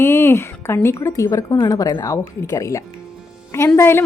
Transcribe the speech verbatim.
ഏ കണ്ണി കൂടെ തീവർക്കും എന്നാണ് പറയുന്നത്. ആവോ എനിക്കറിയില്ല. എന്തായാലും